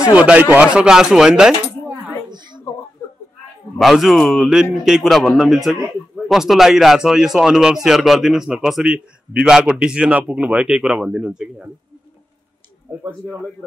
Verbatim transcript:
आँसु दाइको हर्षको आँसु होइन दाइ? भाउजूले केही कुरा भन्न मिल्छ कि? कस्तो लागिरहेछ यसो अनुभव सेयर गरिदिनुस् न, कसरी विवाहको डिसिजनमा पुग्नु भयो, केही कुरा भनिदिनुहुन्छ कि?